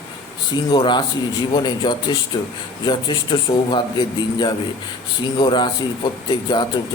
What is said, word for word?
সিংহ রাশির জীবনে যথেষ্ট যথেষ্ট সৌভাগ্যের দিন যাবে। সিংহ রাশির প্রত্যেক জাতক